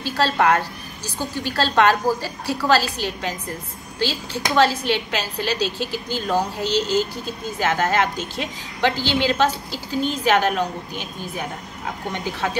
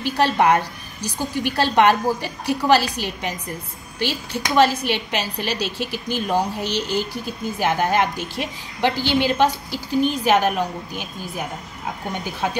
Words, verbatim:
Cubicle बार, जिसको cubicle बार बोलते हैं, थिक वाली स्लेट पेंसिल्स। तो ये थिक वाली स्लेट पेंसिल है, देखिए कितनी लॉन्ग है, ये एक ही कितनी ज़्यादा है आप देखिए, बट ये मेरे पास इतनी ज़्यादा लॉन्ग होती है, इतनी ज़्यादा। आपको मैं दिखाती हूँ।